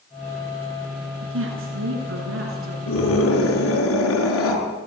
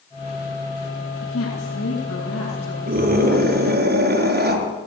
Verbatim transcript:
I can't sleep or yeah, it's really